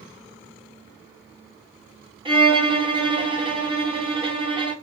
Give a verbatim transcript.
(no speech)